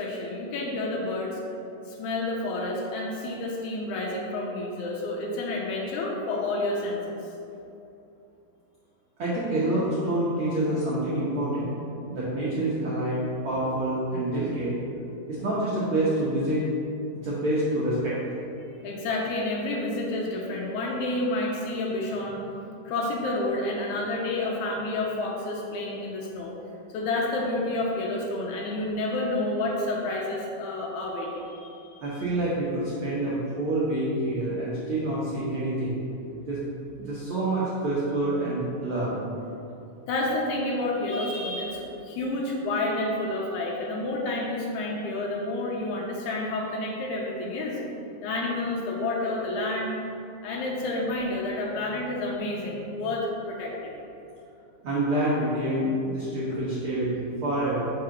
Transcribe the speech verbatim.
Especially, you can hear the birds, smell the forest, and see the steam rising from geysers. So it's an adventure for all your senses. I think Yellowstone teaches us something important, that nature is alive, powerful, and delicate. It's not just a place to visit, it's a place to respect. Exactly, and every visit is different. One day you might see a bison crossing the road, and another day a family of foxes playing in the snow. So that's the beauty of Yellowstone, and you never know what surprises uh, are waiting. I feel like we could spend a whole week here and still not see anything. There's, there's so much to explore and learn. That's the thing about Yellowstone. It's huge, wild, and full of life. And the more time you spend here, the more you understand how connected everything is: the animals, the water, the land. And it's a reminder that our planet is amazing, worth protecting. I'm glad we came. This trip will stay with me forever.